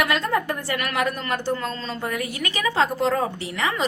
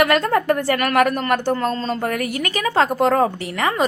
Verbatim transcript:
welcome back to the channel மருந்தும் மருத்துவமாகும் உணவு பகுதியில் இன்னைக்கு என்ன பார்க்க போறோம் அப்படின்னா